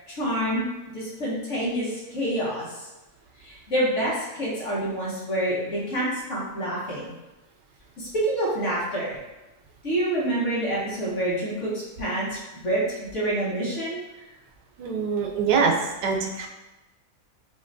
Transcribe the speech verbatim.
charm the spontaneous chaos. Their best hits are the ones where they can't stop laughing. Speaking of laughter, do you remember the episode where Jungkook's pants ripped during a mission? Mm, yes, and